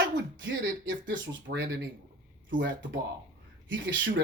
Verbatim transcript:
I would get it if this was Brandon Ingram who had the ball. He can shoot